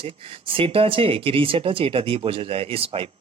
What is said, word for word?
সেটা আছে কি রিসেট আছে এটা দিয়ে বোঝা যায় এস ফাইভ।